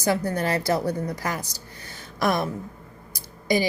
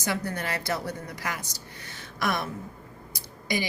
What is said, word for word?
something that I've dealt with in the past. Um, and